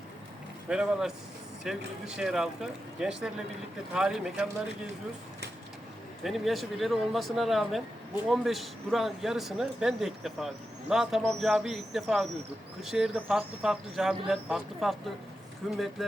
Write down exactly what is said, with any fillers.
Merhabalar sevgili Kırşehir halkı. Gençlerle birlikte tarihi mekanları geziyoruz. Benim yaşım ileri olmasına rağmen bu on beş durağın yarısını ben de ilk defa duydum. Na tamam Camii'yi ilk defa duydum. Kırşehir'de farklı farklı camiler, farklı farklı hümmetler